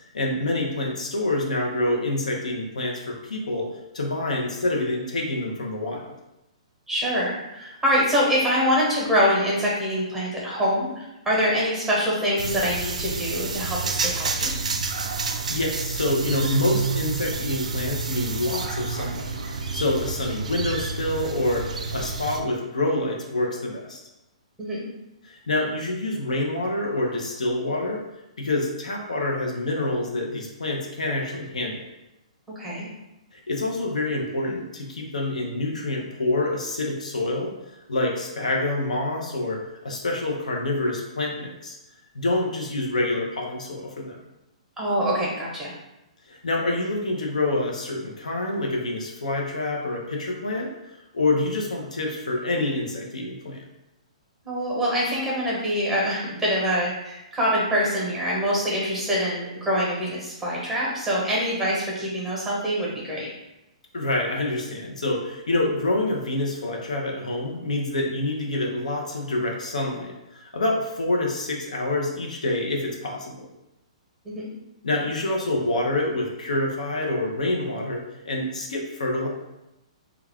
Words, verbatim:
And many plant stores now grow insect eating plants for people to buy instead of even taking them from the wild. Sure. All right, so if I wanted to grow an insect eating plant at home, are there any special things that I need to do to help it stay healthy? Yes, so you know, most insect eating plants need lots of sunlight. So a sunny windowsill or a spot with grow lights works the best. Hmm. Now, you should use rainwater or distilled water because tap water has minerals that these plants can't actually handle. Okay. It's also very important to keep them in nutrient poor acidic soil like sphagnum moss or a special carnivorous plant mix. Don't just use regular potting soil for them. Oh, okay, gotcha. Now, are you looking to grow a certain kind, like a Venus flytrap or a pitcher plant? Or do you just want tips for any insect eating plant? Oh, well, I think I'm going to be a bit of a common person here. I'm mostly interested in growing a Venus flytrap, so any advice for keeping those healthy would be great. Right, I understand. So, you know, growing a Venus flytrap at home means that you need to give it lots of direct sunlight, about four to six hours each day if it's possible. Hmm. Now, you should also water it with purified or rainwater and skip fertilizer